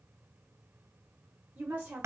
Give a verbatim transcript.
You must have